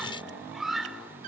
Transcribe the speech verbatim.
(no speech)